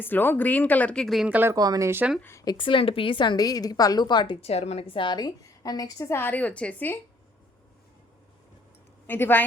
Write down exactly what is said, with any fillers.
లో green colour కి green colour combination excellent piece అండి. ఇది పళ్ళు పాటు ఇచ్చారు మనకి శారీ. అండ్ నెక్స్ట్ శారీ వచ్చేసి ఇది